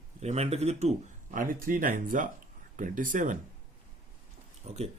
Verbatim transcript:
Reminder किती to आणि three nine जा ट्वेंटी सेवन. ओके,